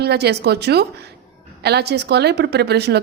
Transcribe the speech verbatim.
చేసుకోవచ్చు. ఎలా చేసుకోవాలో ఇప్పుడు ప్రిపరేషన్లో